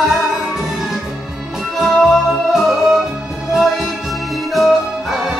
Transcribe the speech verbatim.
(no speech)